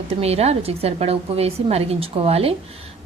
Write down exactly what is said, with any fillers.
కొత్తిమీర, రుచికి సరిపడా ఉప్పు వేసి మరిగించుకోవాలి.